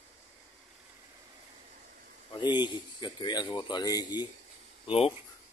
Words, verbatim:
A régi kikötő, ez volt a régi lok,